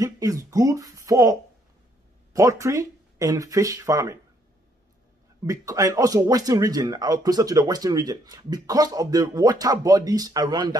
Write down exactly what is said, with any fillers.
It is good for poultry and fish farming. And also western region, or closer to the western region, because of the water bodies around that.